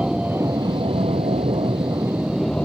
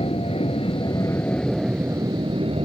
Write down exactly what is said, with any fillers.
(no speech)